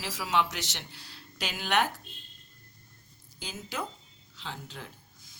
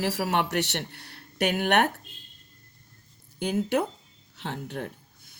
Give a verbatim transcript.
from operation ten lakh into one hundred.